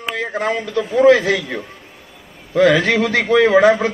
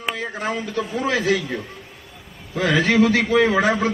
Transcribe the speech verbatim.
એક રાઉન્ડ તો પૂરો થઈ ગયો, તો હજી સુધી કોઈ વડાપ્રધાન